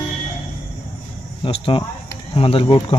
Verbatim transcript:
दोस्तों मदरबोर्ड को